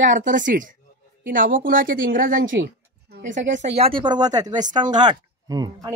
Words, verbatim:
Arthur seeds ही नावं कुणाची आहेत? इंग्रजांची. हे सगळे सह्याद्री पर्वत आहेत, वेस्टर्न घाट आणि